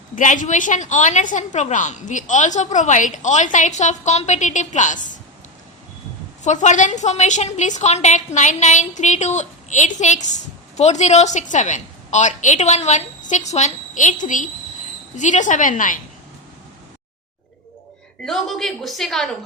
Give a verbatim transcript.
Graduation Honors and Program. We also provide all types of competitive class. For further information, please contact nine nine three two eight six four zero six seven or eight one one six one eight three zero seven nine. लोगों के गुस्से का अनुभव